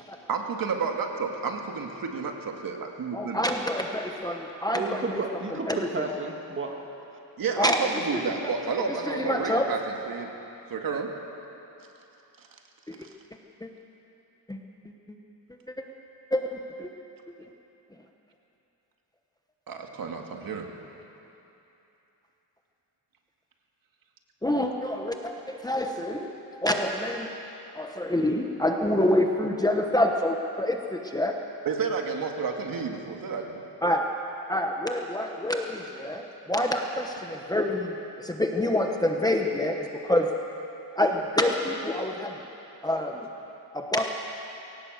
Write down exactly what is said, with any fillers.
I'm talking about laptops. I'm talking strictly laptops here. Like, who would win? I've got a better son. I've got a better son. You could put it personally, but yeah, I'll probably do that. But I don't know about laptops. Sorry, carry on. Ah, it's quite nice. I'm hearing. Oh, Tyson, or men, oh sorry, and all the way through. Do you understand? So, for instance, yeah. They say that again, Monster. I couldn't hear you before. Say that again. Alright, alright. Where, where, where it is, yeah? Why that question is very, it's a bit nuanced and vague, yeah? Is because I, there's people I would have um, above